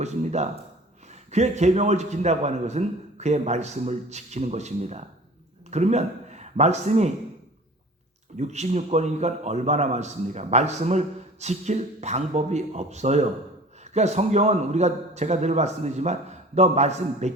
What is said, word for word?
것입니다. 그의 계명을 지킨다고 하는 것은 그의 말씀을 지키는 것입니다. 그러면 말씀이 육십육 권이니까 얼마나 많습니까? 말씀을 지킬 방법이 없어요. 그러니까 성경은 우리가 제가 늘 말씀드리지만 너 말씀 몇